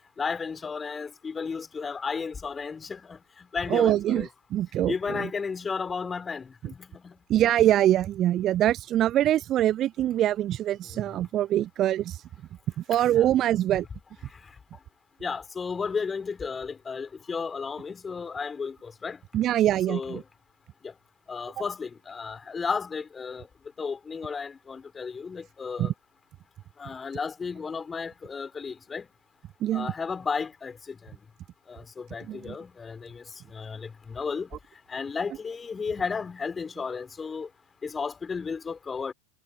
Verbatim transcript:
life insurance. People used to have eye insurance, plenty of Oh, yeah. insurance. Okay, Even okay. I can insure about my pen. Yeah, yeah, yeah, yeah, yeah. That's true. Nowadays, for everything, we have insurance uh, for vehicles, for Yeah. home as well. Yeah. So what we are going to uh, like, uh, if you allow me, so I am going first, right? Yeah, yeah, yeah, yeah. So yeah. Uh, firstly, uh, last like uh, with the opening, what I want to tell you, like uh, uh, last week, one of my uh, colleagues, right, Yeah. uh, have a bike accident. Uh, so back to here, uh, name is uh, like Noel, and likely he had a health insurance, so his hospital bills were covered.